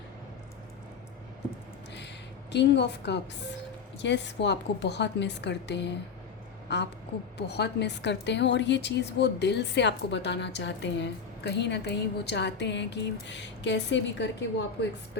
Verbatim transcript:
King of cups, yes वो आपको बहुत मिस करते हैं, आपको बहुत मिस करते हैं और ये चीज़ वो दिल से आपको बताना चाहते हैं। कहीं ना कहीं वो चाहते हैं कि कैसे भी करके वो आपको एक्सप्रेस